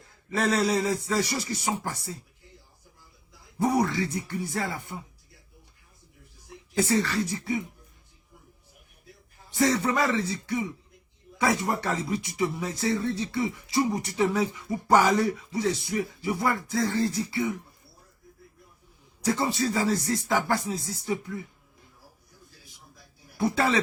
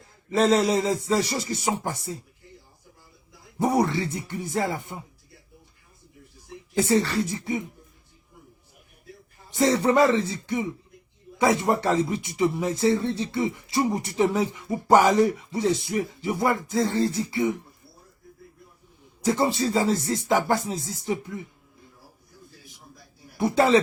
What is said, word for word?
les, les, les, les, les choses qui sont passées. Vous vous ridiculisez à la fin. Et c'est ridicule. C'est vraiment ridicule. Quand tu vois Calibri, tu te mets. C'est ridicule. Chumbu, tu te mets. Vous parlez, vous essuyez. Je vois, c'est ridicule. C'est comme si ça n'existe, ta base n'existe plus. Pourtant, les